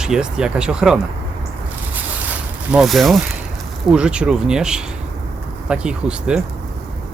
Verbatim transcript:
jest jakaś ochrona. Mogę użyć również takiej chusty,